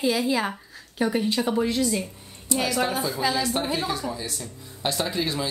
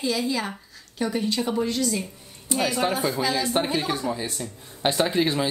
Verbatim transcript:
e R A, que é o que a gente acabou de dizer. E ah, a história ela, foi ruim, a história queria que eles morressem. A história queria que eles